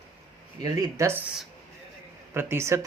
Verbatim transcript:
यदि दस प्रतिशत